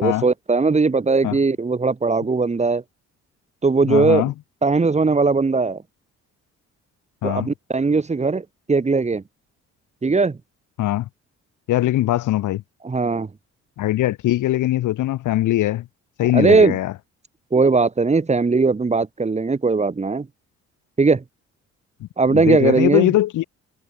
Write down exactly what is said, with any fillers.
वो हाँ सो जाता है ना, तो ये पता है हाँ कि वो थोड़ा पढ़ाकू बंदा है। तो वो जो हाँ है हाँ टाइम से सोने वाला बंदा है। तो हाँ अपने जाएंगे उसके घर केक लेके। ठीक है। हाँ। यार लेकिन बात सुनो भाई। हाँ। आइडिया ठीक है लेकिन ये सोचो ना, फैमिली है, सही नहीं अरे लगेगा यार। कोई बात नहीं, फैमिली की अपन बात कर लेंगे, कोई बात ना है। ठीक है। अपने क्या देख लेते हैं, ये तो करेंगे। ये तो